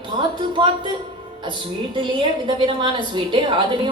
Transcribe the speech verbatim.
பார்த்து பார்த்து ஸ்வீட்டுலேயே விதவிதமான ஸ்வீட்டு, அதுலேயும்